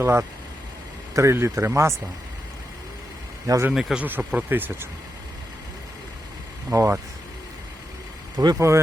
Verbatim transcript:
три літри масла. Я вже не кажу, що про тисячу. От. То ви повинні